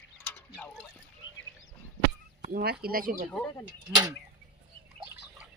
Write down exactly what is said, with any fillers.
नवा किल्ला शिबत